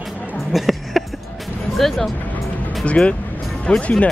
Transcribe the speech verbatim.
Good though. It's good? Where to next?